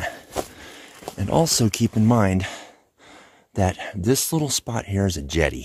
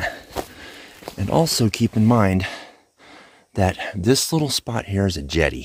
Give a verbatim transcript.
And also keep in mind that this little spot here is a jetty.